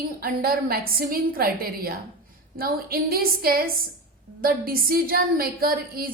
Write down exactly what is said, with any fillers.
under Maximin criteria. Now in this case, the decision maker is